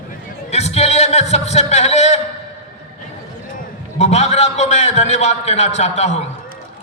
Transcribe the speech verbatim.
इसके लिए मैं सबसे पहले बुभागरा को मैं धन्यवाद कहना चाहता हूं।